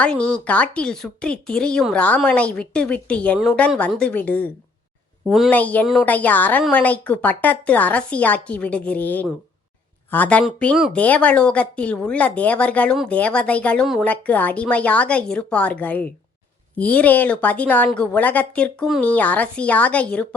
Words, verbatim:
நீ காட்டில் சுற்றி திரியும் ராமனை விட்டுவிட்டு என்னுடன் வந்துவிடு. உன்னை என்னுடைய அரண்மனைக்கு பட்டத்து அரசியாக்கி விடுகிறேன். அதன் பின் தேவலோகத்தில் உள்ள தேவர்களும் தேவதைகளும் உனக்கு அடிமையாக இருப்பார்கள். ஈரேழு பதினான்கு உலகத்திற்கும் நீ அரசியாக இருப்ப